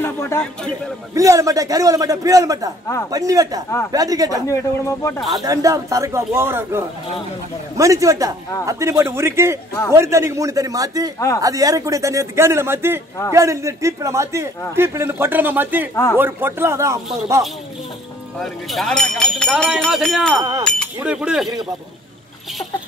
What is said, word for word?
போட்டா வில்லியால மட்டை கருவால மட்டை பியால மட்டை பண்ணி வெட்ட பேட்டரி கேட்ட பண்ணி வெட்ட கூட போட்டா அதண்டா சரக்கு ஓவரா இருக்கும் மணிச்சு வெட்ட அத்தனை போட்டு உருக்கி ஒரு தண்ணிக்கு மூணு தண்ணி மாத்தி அது ஏறக்கூடிய தண்ணி எடுத்து கேனுல மாத்தி கேனுல இருந்து டீப்ல மாத்தி டீப்ல இருந்து பொட்டலமா மாத்தி ஒரு பொட்டலம் அதான் ஐம்பது ரூபாய் பாருங்க காரா காத்து காரா என்ன சரியா குடு குடு இருங்க பாப்போம்